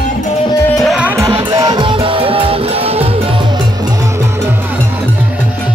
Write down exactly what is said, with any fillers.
(no speech)